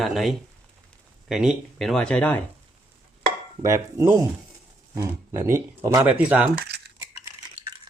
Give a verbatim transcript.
ขนาดไหนไก่นี้เป็นว่าใช้ได้แบบนุ่มแบบนี้ต่อมาแบบที่สาม